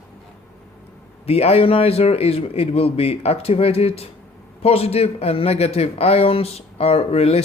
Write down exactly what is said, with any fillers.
The ionizer is it will be activated. Positive and negative ions are released